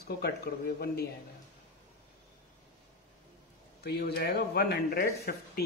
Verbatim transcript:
इसको कट कर दो, ये वन नहीं आएगा, तो ये हो जाएगा वन हंड्रेड फिफ्टी।